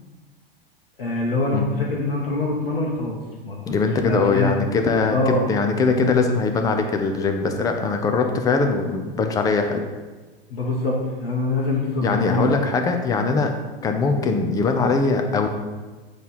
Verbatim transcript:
آه، اللي هو انت فاكر ان انت طالما بتتمرن خلاص ما يبقى تخشش انت كده اه بقى. يعني كده كده اه يعني كده كده لازم هيبان عليك الجيم، بس لا انا جربت فعلا ومبانش عليا حاجة. ده بالظبط يعني لازم تظبط يعني هقول لك الدنيا. حاجة، يعني انا كان ممكن يبان عليا او